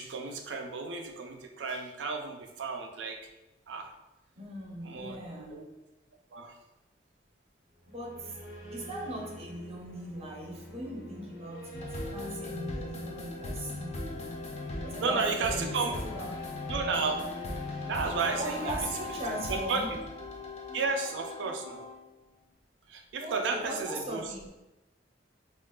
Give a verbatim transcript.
she commits crime, but even if you commit a crime, you can't even be found. Like, ah, more. Yeah. Ah, But is that not a lonely life? When you think about it, you can't see anybody, nobody can see you. What no, no, about you can still friends? come. No, now that's why I But say you can if it's still if it's somebody. transform. Yes, of course. No. If not, that Okay, but person is most a of ghost. the